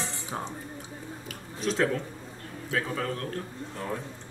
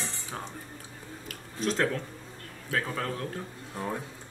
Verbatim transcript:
Ah. Ça, c'était bon. Ben, comparé aux autres, là. Ah ouais.